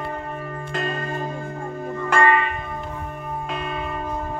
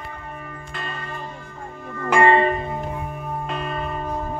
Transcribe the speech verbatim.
(no speech)